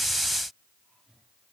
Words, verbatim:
(no speech)